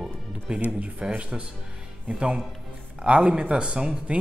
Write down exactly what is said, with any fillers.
do período de festas. Então, a alimentação tem